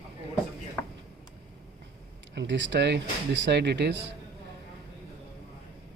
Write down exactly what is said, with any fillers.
and this time this side it is